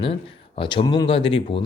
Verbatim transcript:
는 어, 전문가들이 보는